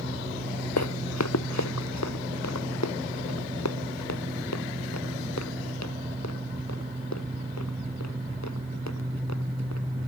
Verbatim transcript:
(no speech)